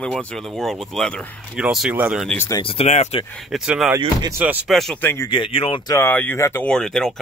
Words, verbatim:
Only ones in the world with leather. You don't see leather in these things. It's an after. It's an. Uh, you. It's a special thing you get. You don't. Uh, you have to order it. They don't come.